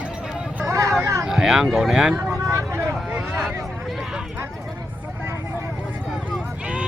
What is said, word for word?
Ayan, go na yan.